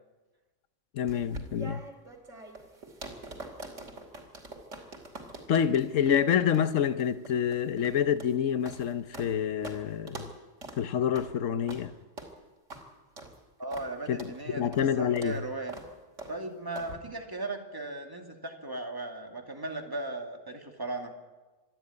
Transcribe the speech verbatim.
تمام تمام. طيب ال- العبادة مثلا كانت آه، العبادة الدينية مثلا في في الحضارة الفرعونية اه العبادة كانت الدينية دي بتعتمد قصة على فيها إيه؟ رواية. طيب ما, ما تيجي احكيها لك، آه، ننزل تحت و- و- واكمل لك بقى تاريخ الفراعنة.